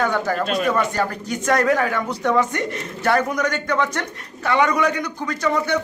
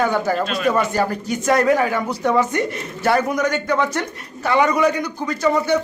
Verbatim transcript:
হাজার টাকা বুঝতে পারছি আপনি কি চাইবেন এটা আমি বুঝতে পারছি। যাই বন্ধুরা দেখতে পাচ্ছেন কালারগুলো কিন্তু খুবই চমৎকার।